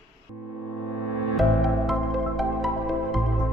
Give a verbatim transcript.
(no speech)